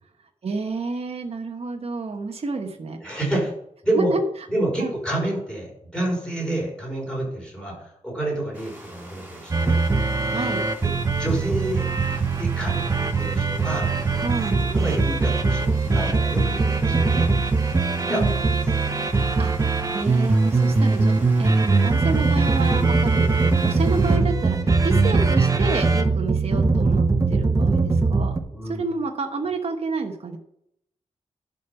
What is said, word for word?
ええ、なるほど、面白いですね。でもでも結構仮面って、男性で仮面かぶってる人は、お金とか利益とか求めてる人が多い。はい。で、女性でかぶってる人は、うん。今言った人がよく言うんですけど、いやあ、へえ、そしたらちょえっと、男性の場合は分かったんですけど、女性の場合だったら、異性としてよく見せようと思ってる場合ですか？それも、ま、かあまり関係ないんですかね？